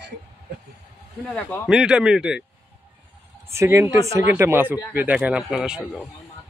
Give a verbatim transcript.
মিনিটে মিনিটে সেকেন্ডে সেকেন্ডে মাছ উঠবে, দেখেন আপনারা শুধু।